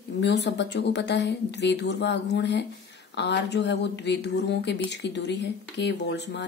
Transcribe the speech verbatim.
mu सब बच्चों को पता है द्विध्रुव आघूर्ण है, आर जो है वो द्विध्रुवों के बीच की दूरी है, के बोल्ट्जमान